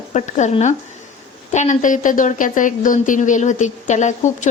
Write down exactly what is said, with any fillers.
पट करणं. त्यानंतर इथं दोडक्याचा एक दोन तीन वेल होते, त्याला खूप